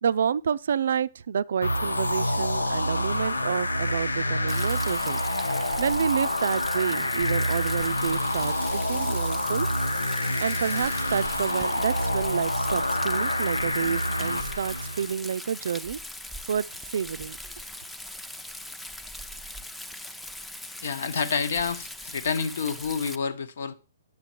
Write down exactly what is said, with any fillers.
The warmth of sunlight, the quiet conversation, and a moment of about becoming more present. When we live that way, even ordinary days start to feel meaningful, and perhaps that's the when that's when life stops feeling like a race and starts feeling like a journey worth savoring. Yeah, that idea of returning to who we were before